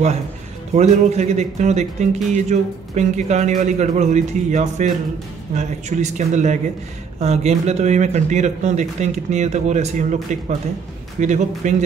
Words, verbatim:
हुआ है। थोड़ी देर और खेल के देखते हैं और देखते हैं कि ये जो पिंग के कारण ये वाली गड़बड़ हो रही थी या फिर एक्चुअली इसके अंदर लैग है। गेम प्ले तो ये मैं कंटिन्यू रखता हूँ, देखते हैं कितनी देर तक और ऐसे ही हम लोग टिक पाते हैं। क्योंकि देखो पिंग